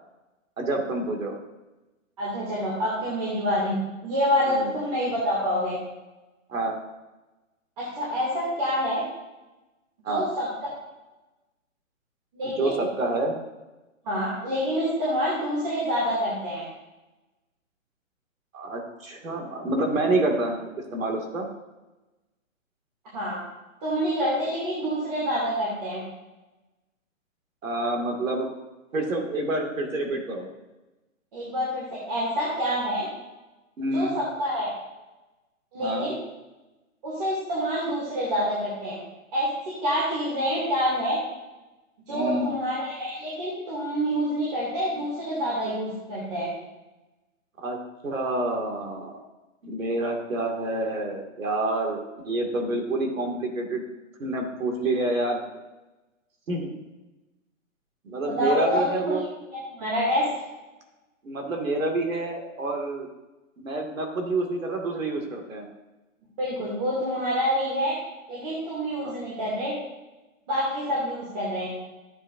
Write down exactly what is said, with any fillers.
अच्छा अब तुम पूछो। अच्छा चलो, आपकी मेजबानी। ये वाला तो हम्म। तुम नहीं बता पाओगे। हाँ। अच्छा, ऐसा क्या है जो हाँ। सबका, जो लेकिन, सबका है। हाँ लेकिन इस्तेमाल दूसरे ज्यादा करते हैं। अच्छा, मतलब मैं नहीं करता इस्तेमाल उसका। हाँ, तुम नहीं करते लेकिन दूसरे ज्यादा करते हैं। आ, मतलब फिर से एक बार फिर से रिपीट करो। एक बार फिर से, ऐसा क्या है जो हम्म। सबका है हाँ। लेकिन उसे इस्तेमाल दूसरे ज्यादा करते हैं। ऐसी क्या चीज है, क्या है जो हम्म। तुम्हारा है लेकिन तुम यूज नहीं करते, दूसरे ज्यादा यूज करते हैं। अच्छा, मेरा क्या है यार? ये तो बिल्कुल ही कॉम्प्लिकेटेड तुमने पूछ लिया यार। मतलब बताओ मेरा भी बताओ, है वो। शुरू है तुम्हारा टेस्ट। मतलब मेरा भी है, और मैं मैं खुद यूज नहीं करता, दूसरे यूज करते हैं। बिल्कुल, वो तुम्हारा ही है लेकिन तुम यूज हाँ। नहीं कर रहे, बाकी सब यूज कर रहे हैं।